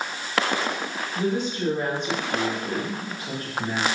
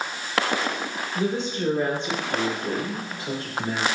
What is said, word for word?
The visitor answered coldly, a touch of